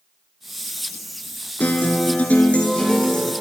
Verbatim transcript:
(no speech)